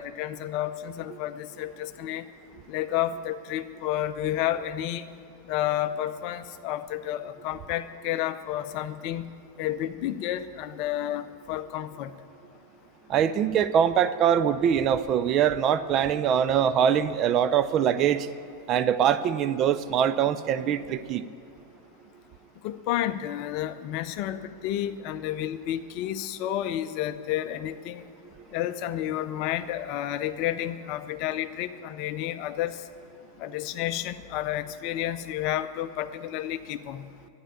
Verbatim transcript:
returns and options. And for this uh, Tuscany leg of the trip, uh, do you have any the preference of the uh, compact care of uh, something a bit bigger and uh, for comfort? I think a compact car would be enough. We are not planning on uh, hauling a lot of luggage, and parking in those small towns can be tricky. Good point. Uh, the measurability and will be key. So, is uh, there anything else on your mind uh, regretting of Italy trip and any others uh, destination or experience you have to particularly keep on?